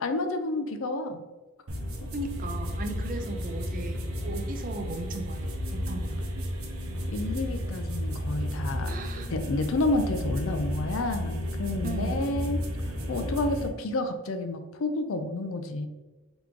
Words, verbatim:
알만 잡으면 비가 와. 그러니까 아니 그래서 뭐 어제 어디서 멈춘 거야? 일, 이 위까지는 거의 다 내, 내 토너먼트에서 올라온 거야. 그런데 음. 뭐 어떡하겠어. 비가 갑자기 막 폭우가 오는 거지.